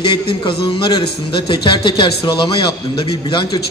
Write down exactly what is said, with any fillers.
Elde ettiğim kazanımlar arasında teker teker sıralama yaptığımda bir bilanço